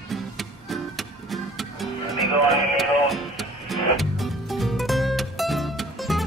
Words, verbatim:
Amigo, amigo.